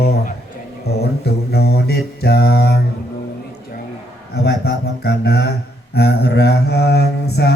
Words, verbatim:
โหนตุโนนิจจังเอาไว้พระพร้อมกันนะอะระหัง